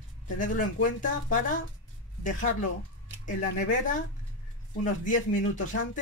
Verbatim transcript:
tenedlo en cuenta para dejarlo en la nevera unos diez minutos antes.